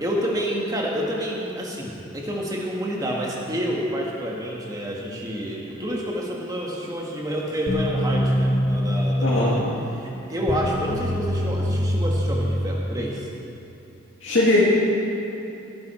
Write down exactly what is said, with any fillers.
Eu também, cara, eu também, assim, é que eu não sei como lidar, mas eu, particularmente, né, a gente, tudo isso começou quando eu assisti ontem de manhã o treino do Iron Heart, né, da, da uhum. Eu acho, eu não sei se você chegou, você chegou a assistir o Homem de Ferro três? Cheguei.